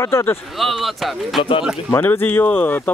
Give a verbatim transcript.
भनेपछि यो